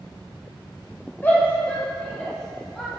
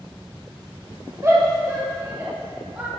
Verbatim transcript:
(no speech)